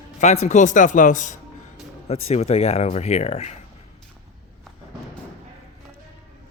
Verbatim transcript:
Find some cool stuff, Los. Let's see what they got over here.